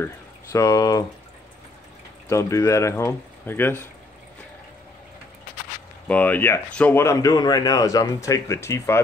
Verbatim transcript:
So don't do that at home, I guess. But yeah, so what I'm doing right now is I'm gonna take the T five